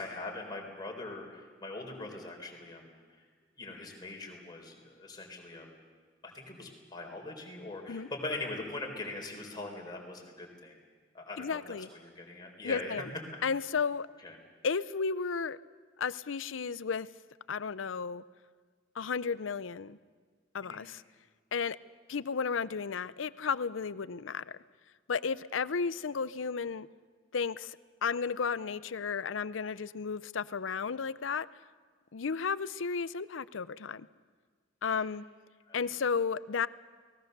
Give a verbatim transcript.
I have, and my brother, my older brother's actually, um, you know, his major was essentially, um, I think it was biology or, Mhm. but but anyway, the point I'm getting is he was telling me that wasn't a good thing. I, I don't know if that's Exactly. what you're getting at. Yes, I am. Yeah, And so yeah. Okay. if we were a species with, I don't know, one hundred million of us, Mhm. and people went around doing that, it probably really wouldn't matter. But if every single human thinks, I'm going to go out in nature and I'm going to just move stuff around like that, you have a serious impact over time. Um, and so that